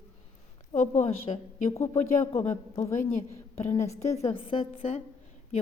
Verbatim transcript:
О Боже, яку подяку ми повинні принести за все це,